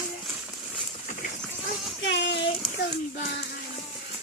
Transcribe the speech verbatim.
Okay, kembali.